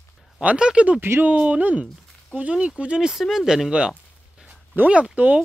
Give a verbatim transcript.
안타깝게도 비료는 꾸준히 꾸준히 쓰면 되는 거야. 농약도